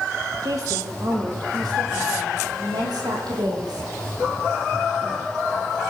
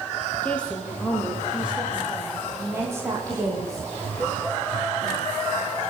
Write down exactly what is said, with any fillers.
Jason only a few seconds and then stopped to gaze.